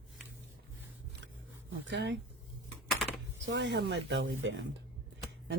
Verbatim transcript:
Okay, so I have my belly band.